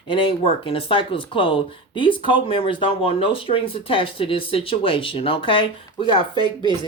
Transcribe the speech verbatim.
It ain't working. The cycle's closed. These cult members don't want no strings attached to this situation, okay? We got fake business.